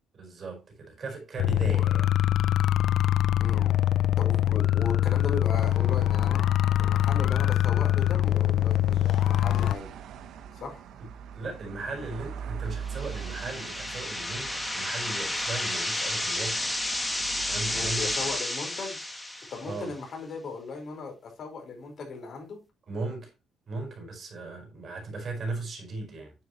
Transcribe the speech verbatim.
بالظبط كده كف... كبداية. مم. طب و- والكلام ده بيبقى اونلاين يعني المحل اللي انا بسوق له ده بيبقى اونلاين مش محل عادي صح؟ لا المحل اللي انت انت مش هتسوق للمحل، انت هتسوق للبيت. المحل اللي اوفلاين موجود في ارض الواقع عندي يعني بيت. بيسوق للمنتج. طب ممكن اه المحل ده يبقى اونلاين وانا اسوق للمنتج اللي عنده؟ ممكن ممكن بس آه، هتبقى فيها تنافس شديد يعني.